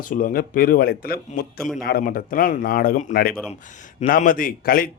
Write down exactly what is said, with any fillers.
சொல்லுவாங்க. பெருவளையத்தில் முத்தமிழ் நாடகமன்றத்தினால் நாடகம் நடைபெறும். நமது கலை